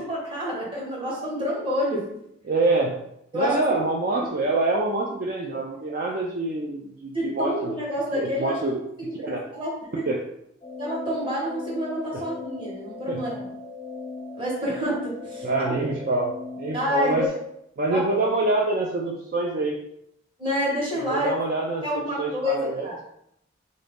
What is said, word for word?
Fala, cara, o negócio é um trambolho. É, não, é uma moto, ela é uma moto grande, ela não tem nada de, de, de, de moto. Um negócio daquele, moto pequena. Se ela tombar, não consigo levantar sozinha, não é um problema. Mas pronto. Ah, nem me fala. Nem me fala, mas, mas eu vou dar uma olhada nessas opções aí. Né, deixa eu lá. Vou dar uma olhada nessas opções. Coisa, cara.